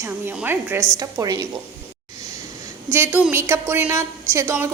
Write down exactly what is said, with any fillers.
আমি আমার ড্রেসটা পরে নিব। যেহেতু মেকআপ করি না সেহেতু আমার